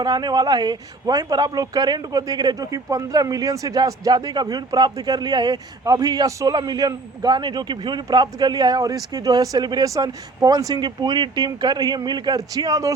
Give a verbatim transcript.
बनाने वाला है। वहीं पर आप लोग करेंट को देख रहे हैं जो कि पंद्रह मिलियन से ज़्यादा का व्यूज प्राप्त कर लिया है। अभी यह सोलह मिलियन गाने जो कि व्यूज प्राप्त कर लिया है और इसकी जो है सेलिब्रेशन पवन सिंह की पूरी टीम कर रही है मिलकर। जी हाँ दोस्तों।